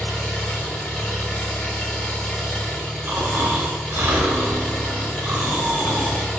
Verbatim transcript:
(no speech)